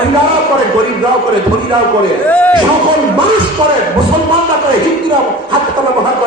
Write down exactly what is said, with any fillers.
মহিলারাও করে, গরিবরাও করে, ধনীরাও করে, সকল মানুষ করে, মুসলমানরা করে, হিন্দুরাও হাত তালা ব্যবহার করে।